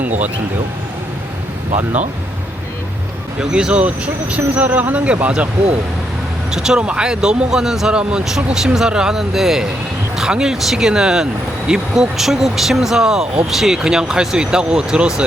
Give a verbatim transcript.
것 같은데요? 맞나? 여기서 출국 심사를 하는 게 맞았고, 저처럼 아예 넘어가는 사람은 출국 심사를 하는데 당일치기는 입국 출국 심사 없이 그냥 갈 수 있다고 들었어요.